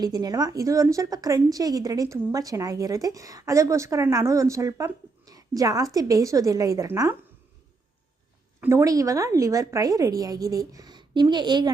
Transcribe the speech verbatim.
ಹೇಳಿದ್ದೀನಿ ಅಲ್ವಾ, ಇದು ಒಂದು ಸ್ವಲ್ಪ ಕ್ರಂಚಿಯಾಗಿದ್ರೇ ತುಂಬ ಚೆನ್ನಾಗಿರುತ್ತೆ. ಅದಕ್ಕೋಸ್ಕರ ನಾನು ಒಂದು ಸ್ವಲ್ಪ ಜಾಸ್ತಿ ಬೇಯಿಸೋದಿಲ್ಲ ಇದನ್ನು. ನೋಡಿ, ಇವಾಗ ಲಿವರ್ ಫ್ರೈ ರೆಡಿಯಾಗಿದೆ. ನಿಮಗೆ ಹೇಗೆ